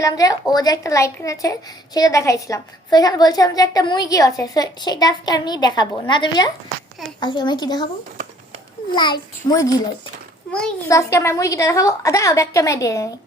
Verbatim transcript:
যে ও যে একটা লাইট কিনেছে সেটা দেখাইছিলাম। তো এখানে বলছিলাম যে একটা মুরগি আছে, সেটা আজকে আমি দেখাবো না দেবিয়া? হ্যাঁ, আজকে আমি কি দেখাবো? লাইট, মুরগি লাইট মুরগি। তো আজকে আমরা মুরগিটা দেখাবো। দাঁড়াও ব্যাগটা মেয়ে দিয়ে